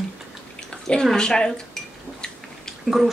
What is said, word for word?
Здесь mm. мешают. Груша.